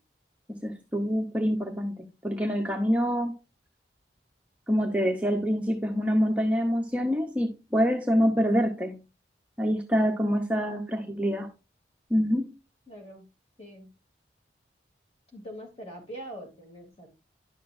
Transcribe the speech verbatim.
Eso es súper importante, porque en el camino, como te decía al principio, es una montaña de emociones y puedes o no perderte. Ahí está como esa fragilidad. Ujú. Claro, sí. ¿Y tomas terapia o tienes al-